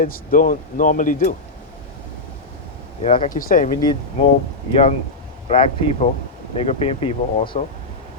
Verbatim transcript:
kids don't normally do. You know, like I keep saying, we need more young black people, nigger paying people also,